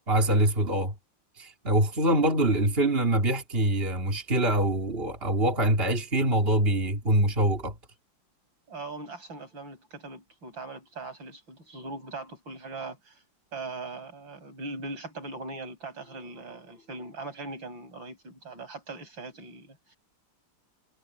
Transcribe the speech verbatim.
عسل اسود، اه. وخصوصا برضو ال- الفيلم لما بيحكي مشكلة او او واقع انت عايش فيه، الموضوع بيكون مشوق اكتر. آه، ومن أحسن الأفلام اللي اتكتبت واتعملت بتاع عسل أسود في الظروف بتاعته في كل حاجة. آه، بال... بال... حتى بالأغنية اللي بتاعت آخر ال- الفيلم، أحمد حلمي كان رهيب في البتاع ده، حتى الإفيهات